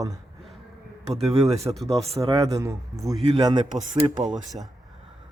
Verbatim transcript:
Подивилися туди всередину, вугілля не посипалося.